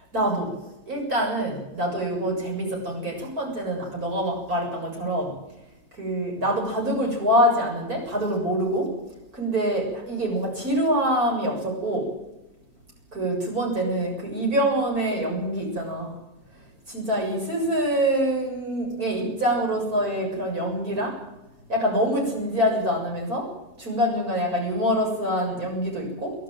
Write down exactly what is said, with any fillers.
나도 일단은 나도 이거 재밌었던 게 첫 번째는 아까 너가 말했던 것처럼 그 나도 바둑을 좋아하지 않는데 바둑을 모르고 근데 이게 뭔가 지루함이 없었고 그 두 번째는 그 이병헌의 연기 있잖아. 진짜 이 스승의 입장으로서의 그런 연기랑 약간 너무 진지하지도 않으면서 중간중간에 약간 유머러스한 연기도 있고